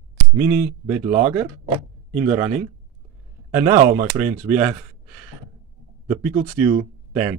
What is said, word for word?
Mini bed lager in the running. And now, my friends, we have the pickled steel tan.